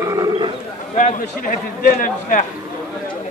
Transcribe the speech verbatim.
بعد ما شلحت الدنيا مش ناحية